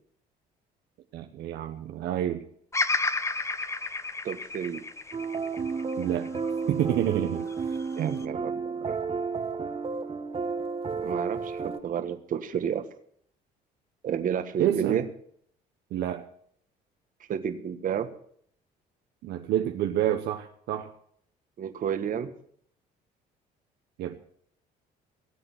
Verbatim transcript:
لا يا عم، ايوه. توب ثلاثة. لا. يا عم ما اعرفش حد بره التوب ثلاثة اصلا. بيلعب في اسأل. اشبيليه. لا. اتلتيك بلباو. اتلتيك بالباو، صح صح. نيك ويليامز. يب.